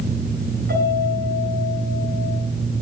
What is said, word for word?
(no speech)